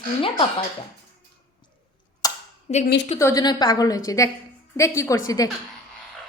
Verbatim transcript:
না পাপাটা দেখ মিষ্টু তোর জন্য পাগল হয়েছে দেখ দেখ কী করছে দেখ